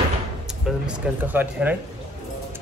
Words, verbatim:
بس مسكن كخات حري